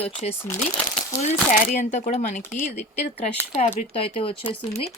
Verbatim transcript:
వచ్చేసింది. ఫుల్ శారీ అంతా కూడా మనకి లిటిల్ క్రష్ ఫ్యాబ్రిక్తో అయితే వచ్చేస్తుంది.